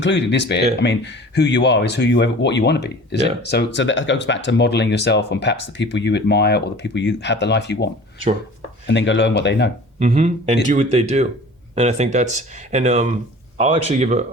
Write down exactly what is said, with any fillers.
including this bit, yeah. I mean, who you are is who you ever, what you want to be, is yeah. it? So so that goes back to modelling yourself and perhaps the people you admire or the people you have the life you want. Sure. And then go learn what they know. Mm-hmm. And it, do what they do. And I think that's, and um, I'll actually give a,